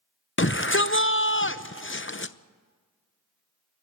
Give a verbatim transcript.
Come on!